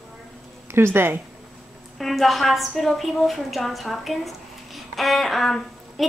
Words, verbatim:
Who's they? Um, the hospital people from Johns Hopkins. And um,